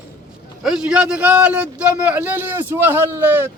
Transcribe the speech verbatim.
اش قد غال الدمع لليسوى هليت